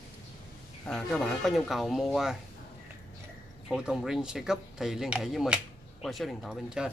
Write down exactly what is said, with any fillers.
À, các bạn có nhu cầu mua phụ tùng ring xe cúp thì liên hệ với mình qua số điện thoại bên trên.